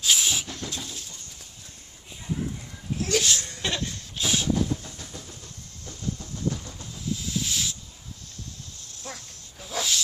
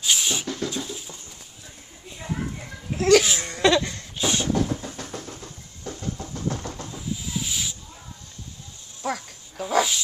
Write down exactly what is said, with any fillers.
Bark. Go bark.